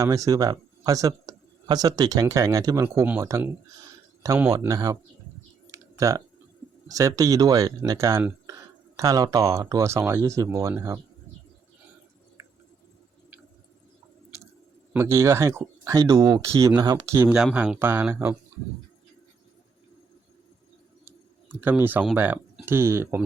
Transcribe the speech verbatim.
ไม่ซื้อแบบพลาสพลาสติกแข็งๆไงที่มันคุมหมดทั้งทั้งหมดนะครับจะเซฟตี้ด้วยในการถ้าเราต่อตัวสองร้อยยี่สิบโวลต์นะครับเมื่อกี้ก็ให้ให้ดูครีมนะครับครีมย้ำหางปลานะครับก็มีสองแบบที่ผม